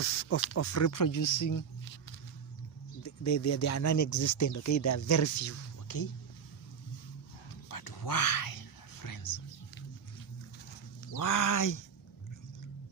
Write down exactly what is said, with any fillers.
of, of reproducing, they, they, they are non-existent, okay? They are very few, okay? But why, friends? Why